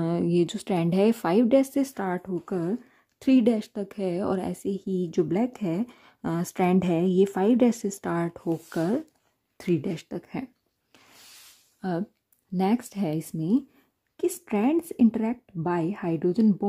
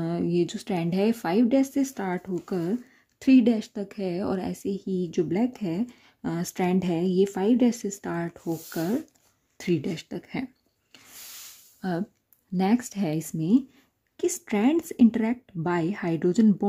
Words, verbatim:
ये जो स्ट्रैंड है फाइव डैश से स्टार्ट होकर थ्री डैश तक है, और ऐसे ही जो ब्लैक है स्ट्रैंड है ये फाइव डैश से स्टार्ट होकर थ्री डैश तक है। अब नेक्स्ट है इसमें कि स्ट्रैंड्स इंटरेक्ट बाय हाइड्रोजन